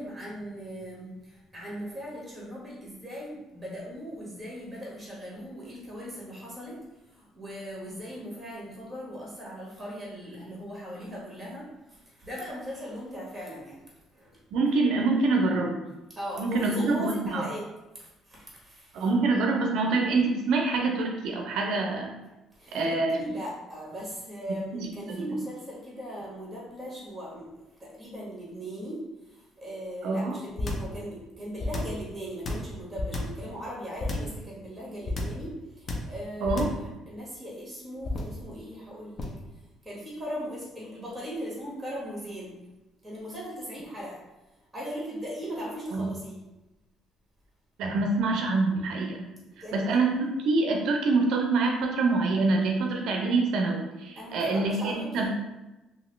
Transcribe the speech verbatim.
عن عن مفاعل تشيرنوبل ازاي بدأوه وازاي بدأوا يشغلوه وايه الكوارث اللي حصلت وازاي المفاعل انفجر واثر على القريه اللي هو حواليها كلها. ده بقى مسلسل ممتع فعلا يعني. ممكن ممكن اجربه. اه ممكن اجربه ست حلقات. اه ممكن اجرب بس ما طيب انت تسمعي حاجه تركي او حاجه آه لا بس كان في مسلسل كده مدبلج هو تقريبا لبناني. آه لا مش لبناني، هو كان كان باللهجه اللبناني، ما كانش مدبلج، بيتكلموا عربي عادي بس كان باللهجه اللبناني. اه ناسيه اسمه، كان اسمه ايه هقول لك. كان في كرم واسم البطلين اللي اسمهم كرم وزين. كان المسلسل تسعين حلقه، عايزه اقول لك تبدايه ما تعرفيش تخلصيه. لا ما اسمعش عنه الحقيقه، بس انا التركي التركي مرتبط معايا بفتره معينه اللي هي فتره اعدادي وثانوي. آه، اللي كانت